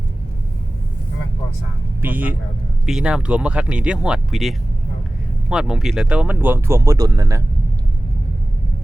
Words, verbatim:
กำลังก่อสร้างปีปีน้ำท่วมมาคักนี่ได้ฮอดพี่ดิฮอดมองผิดแล้วแต่ว่ามันท่วมบ่ดนนั่นนะ